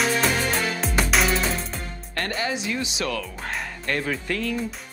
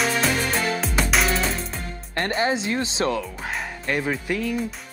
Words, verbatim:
And as you saw, everything